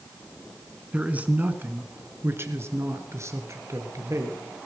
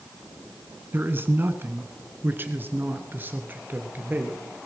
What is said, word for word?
There is nothing which is not the subject of debate.